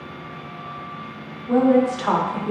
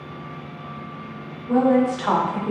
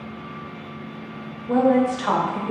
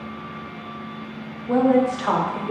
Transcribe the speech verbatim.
Well, let's talk.